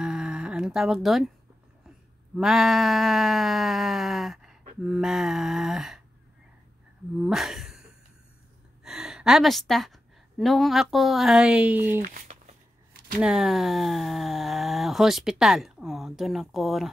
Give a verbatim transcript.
uh, anong tawag doon? Ma ma ma ah basta nung ako ay na hospital, oh, doon ako